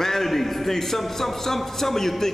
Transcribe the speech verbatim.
Vanity. Some, some, some, some of you think